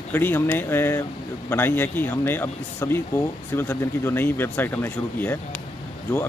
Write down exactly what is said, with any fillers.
कड़ी हमने बनाई है कि हमने अब इस सभी को सिविल सर्जन की जो नई वेबसाइट हमने शुरू की है, जो